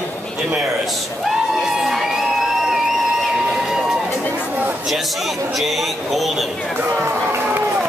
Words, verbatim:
Damaris. Jesse J. Golden.